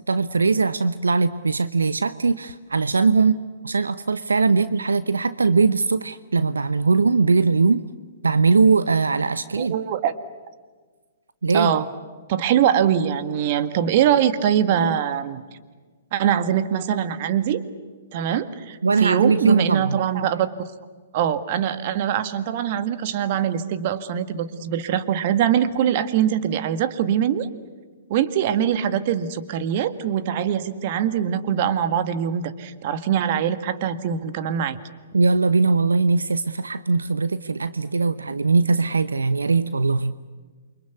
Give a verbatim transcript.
أحطها في الفريزر عشان تطلع لي بشكل شكل علشانهم، عشان الأطفال فعلًا بياكلوا الحاجة كده، حتى البيض الصبح لمّا باعمله لهم بيض العيون، باعمله آآ على أشكال. حلو أوي. لازم. آه، طب حلو أوي، يعني طب إيه رأيِك طيب آمم، أنا أعزمِك مثلًا عندي تمام، وأنا في يوم هاعزمِك يوم بما إن أنا طبعًا. طبعًا بقى باطبخ آه، أنا أنا بقى عشان طبعًا هاعزمِك عشان أنا باعمل steak بقى وصينية البطاطس بالفراخ والحاجات دي، هاعمل لِك كل الأكل اللي أنتِ هتبقي عايزاه اطلبيه مني، وأنتِ اعملي الحاجات السكريات وتعالي يا ستي عندي وناكل بقى مع بعض اليوم ده، تعرّفيني على عيالِك حتى هاتيهم كمان معاكِ. يالّا بينا والله نفسي أستفاد حتى من خبرتِك في الأكل كده وتعلميني كذا حاجة يعني، يا ريت والله.